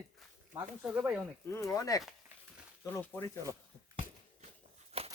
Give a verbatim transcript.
মাগুর সঙ্গে ভাই অনেক হুম অনেক চলো পরে চলো